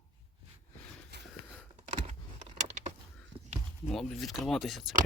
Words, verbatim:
Мало б відкриватися це.